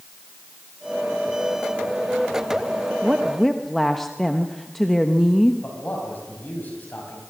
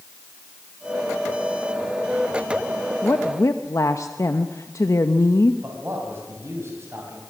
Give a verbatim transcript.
What whip lashed them to their knee? But what was the use of stopping